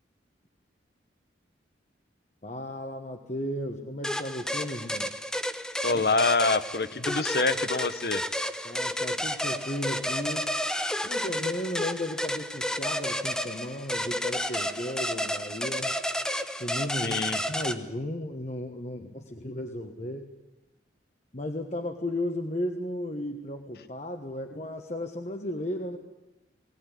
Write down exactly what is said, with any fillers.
Fala, Matheus. Como é que tá você, meu irmão? Olá, por aqui tudo certo e com você? Ah, tá tudo tranquilo aqui. Mais ou menos, ainda de cabeça inchada no fim de semana, vitória perdeu do Bahia. O Sim. Menino mais um e não, não conseguiu resolver. Mas eu estava curioso mesmo e preocupado é com a seleção brasileira, né?